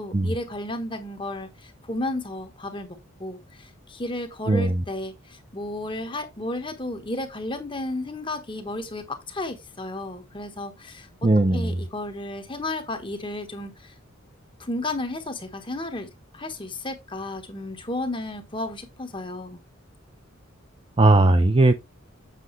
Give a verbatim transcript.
음. 일에 관련된 걸 보면서 밥을 먹고 길을 걸을 네. 때 뭘 하 뭘 해도 일에 관련된 생각이 머릿속에 꽉 차 있어요. 그래서 어떻게 네네. 이거를 생활과 일을 좀 분간을 해서 제가 생활을 할 수 있을까 좀 조언을 구하고 싶어서요. 아 이게